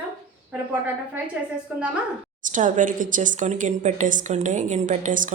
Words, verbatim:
మరి potato fry చేసేసుకుందామా. Stove వెలిగించేసుకొని గిన్నె పెట్టేసుకోండి. గిన్నె పెట్టేసుకొని